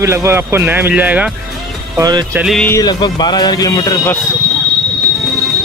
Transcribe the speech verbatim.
लगभग आपको नया मिल जाएगा और चली हुई लगभग बारह हज़ार किलोमीटर बस